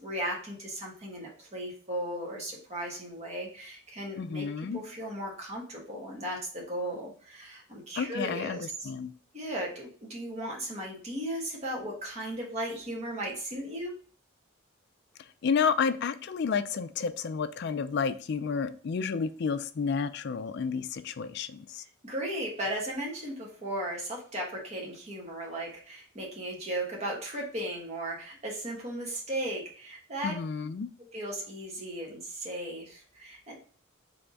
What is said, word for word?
reacting to something in a playful or surprising way can make people Mhm. feel more comfortable, and that's the goal. I'm Okay, I curious. understand. Yeah, do, do you want some ideas about what kind of light humor might suit you? You know, I'd actually like some tips on what kind of light humor usually feels natural in these situations. Great, but as I mentioned before, self deprecating humor, like making a joke about tripping or a simple mistake, that Mhm. feels easy and safe. And